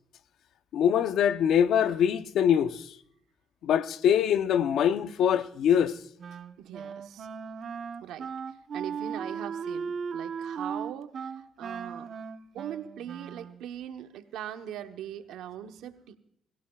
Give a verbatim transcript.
Moments that never reach the news but stay in the mind for years. Yes, right. And even I have seen like how uh, women play like plan like plan their day around safety.